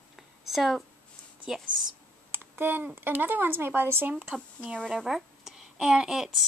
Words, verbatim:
So, yes. Then another one's made by the same company or whatever, and it's